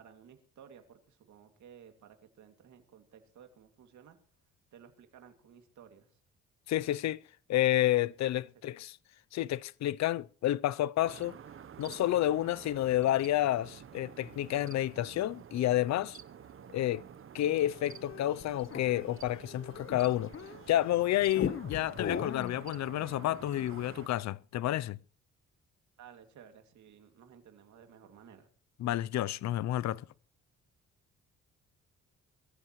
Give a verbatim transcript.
harán una historia, porque supongo que para que tú entres en contexto de cómo funciona, te lo explicarán con historias. Sí, sí, sí. Eh, te, le- te ex- sí, te explican el paso a paso, no solo de una, sino de varias eh, técnicas de meditación y además eh, qué efecto causan o qué, o para qué se enfoca cada uno. Ya me voy a ir, ya te voy a colgar, voy a ponerme los zapatos y voy a tu casa. ¿Te parece? Dale, chévere, así nos entendemos de mejor manera. Vale, Josh, nos vemos al rato.